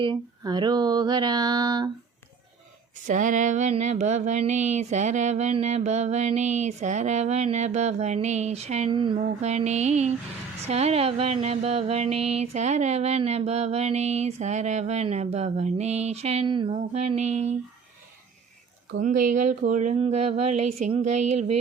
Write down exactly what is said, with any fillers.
அரோகரா. சரவண பவனே சரவண பவனே சரவண பவனே ஷண்முகனே சரவண பவனே சரவண பவனே சரவண பவனே ஷண்முகனே. கொங்கைகள் கொழுங்கவளை செங்கையில்